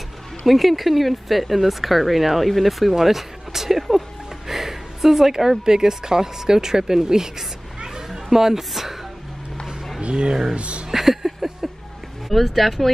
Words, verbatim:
Lincoln couldn't even fit in this cart right now, even if we wanted to. This is like our biggest Costco trip in weeks. Months. Years. It was definitely